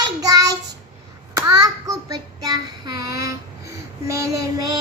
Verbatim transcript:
guys, आपको पता है मैंने